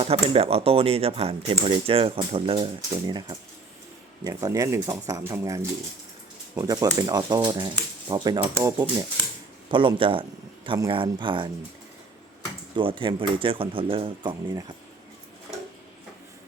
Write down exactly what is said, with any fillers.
ถ้าเป็นแบบออโต้นี่จะผ่าน temperature controller ตัวนี้นะครับอย่างตอนนี้หนึ่ง สอง สามทำงานอยู่ผมจะเปิดเป็นออโต้นะฮะพอเป็นออโต้ปุ๊บเนี่ยพัดลมจะทำงานผ่านตัว temperature controller กล่องนี้นะครับ